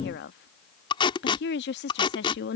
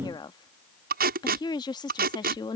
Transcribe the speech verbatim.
hear of. But here is your sister says she will